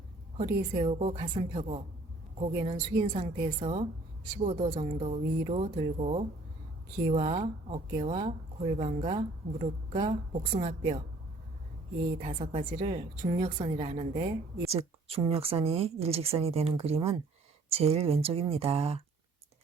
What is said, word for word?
허리 세우고 가슴 펴고 고개는 숙인 상태에서 십오 도 정도 위로 들고 귀와 어깨와 골반과 무릎과 복숭아뼈 이 다섯 가지를 중력선이라 하는데, 즉 중력선이 일직선이 되는 그림은 제일 왼쪽입니다.